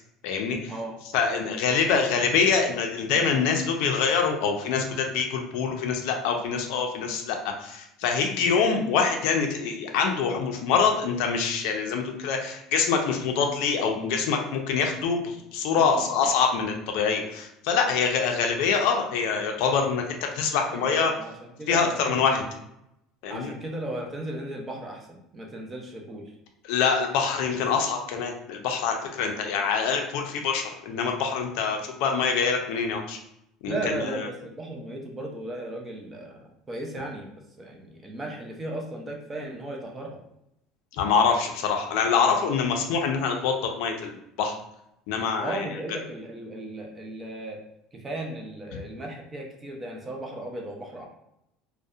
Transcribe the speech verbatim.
فاهمني؟ آه. فغالبا غالبيه ان دايما الناس دول بيتغيروا، او في ناس جداد بيجوا البول وفي ناس لا، وفي ناس اه وفي ناس لا. فهيجي يوم واحد يعني ت- عنده مش مرض، انت مش يعني زي ما تقول كده جسمك مش مضاد ليه، او جسمك ممكن ياخده بصوره أص- اصعب من الطبيعيه. فلا هي غ- غالبيه اه هي يعتبر انك انت بتسبح في ميه عشان فيها كده اكتر من واحد. عشان فاهمني؟ كده لو هتنزل انزل البحر احسن، ما تنزلش بول. لا البحر يمكن اصعب كمان. البحر على فكره انت يعني على الاقل البول فيه بشر، انما البحر انت شوف بقى الميه جايه لك منين يا وحش. لا يمكن لا لا، آه، بس البحر ميته برضه لا يا راجل، آه، كويس يعني، بس يعني الملح اللي فيها اصلا ده كفايه ان هو يطهرها. انا ما اعرفش بصراحه. انا اللي اعرفه ان مسموح ان احنا نتوضى بميه البحر، انما اه ما بقول لك ال ال ال ال كفايه ان ال- الملح فيها كتير ده، يعني سواء بحر ابيض او بحر احمر.